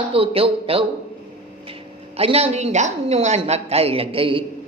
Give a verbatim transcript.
tôi chịu chịu anh đang đi đá nhưng anh mà cày là kỳ